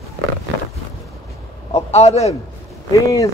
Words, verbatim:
of Adam. He is